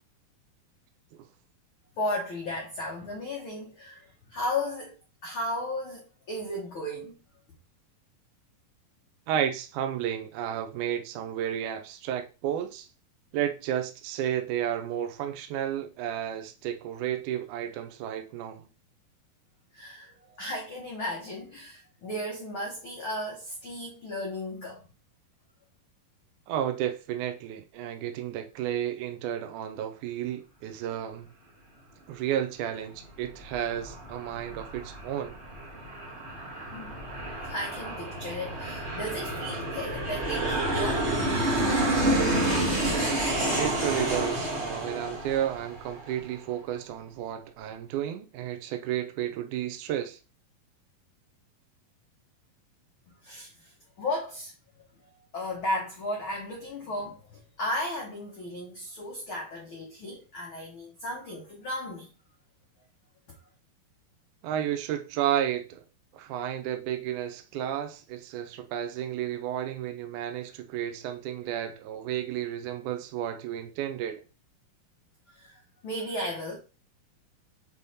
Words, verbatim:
Pottery, that sounds amazing. How's how's is it going? Ah, it's humbling. I've made some very abstract bowls. Let's just say they are more functional as decorative items right now. I can imagine there's must be a steep learning curve. Oh, definitely. Uh, getting the clay entered on the wheel is a real challenge. It has a mind of its own. I can picture it. Does it feel therapeutic though? It really does. Uh, when I'm there, I'm completely focused on what I'm doing, and it's a great way to de stress. What's uh, That's what I'm looking for. I have been feeling so scattered lately and I need something to ground me. Ah, you should try it. Find a beginner's class. It's uh, surprisingly rewarding when you manage to create something that uh, vaguely resembles what you intended. Maybe I will.